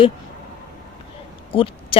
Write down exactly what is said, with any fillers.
กุจ